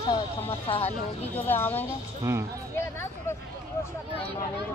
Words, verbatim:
समस्या हल होगी जो वे आवेंगे।